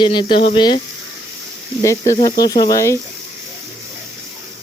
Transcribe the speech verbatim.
নিতে হবে। দেখতে থাকো সবাই।